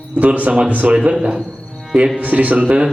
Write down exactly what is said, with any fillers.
दोन समाधी सोहळे बरं का. एक श्री संत